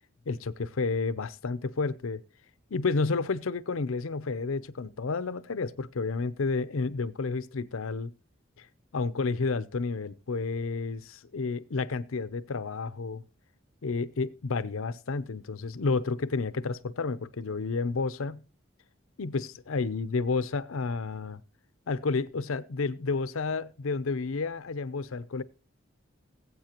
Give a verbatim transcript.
El choque fue bastante fuerte. Y pues no solo fue el choque con inglés, sino fue de hecho con todas las materias, porque obviamente de, eh, de un colegio distrital a un colegio de alto nivel, pues eh, la cantidad de trabajo eh, eh, varía bastante. Entonces, lo otro que tenía que transportarme, porque yo vivía en Bosa, y pues ahí de Bosa a, al colegio, o sea, de, de Bosa, de donde vivía allá en Bosa al colegio.